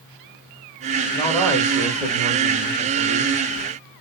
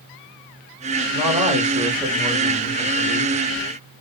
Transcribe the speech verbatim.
Not I, so